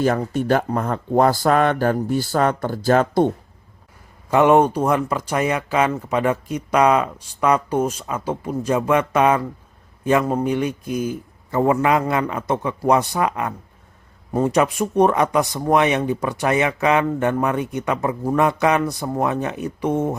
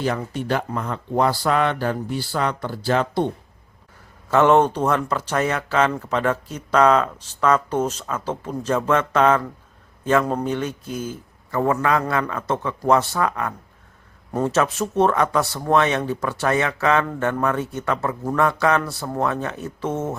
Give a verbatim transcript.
yang tidak maha kuasa dan bisa terjatuh. Kalau Tuhan percayakan kepada kita status ataupun jabatan yang memiliki kewenangan atau kekuasaan, mengucap syukur atas semua yang dipercayakan, dan mari kita pergunakan semuanya itu